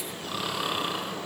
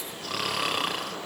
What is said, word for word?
(no speech)